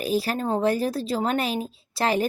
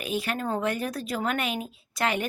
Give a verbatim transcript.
এইখানে মোবাইল যেহেতু জমা নেয়নি, চাইলে